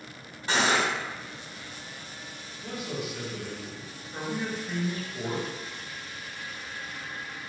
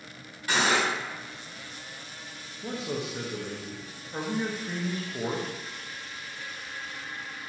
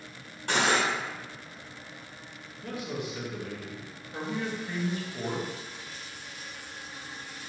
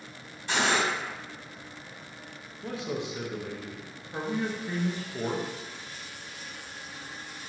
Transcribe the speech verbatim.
Let's not said the lady. Are we at Queen's Court?